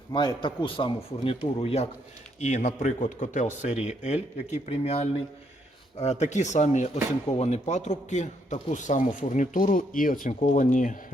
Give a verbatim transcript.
Має таку саму фурнітуру, як і, наприклад, котел серії L, який преміальний. Такі самі оцинковані патрубки, таку саму фурнітуру і оцинковані